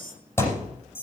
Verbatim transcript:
(no speech)